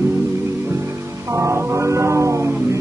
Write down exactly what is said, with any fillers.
all alone.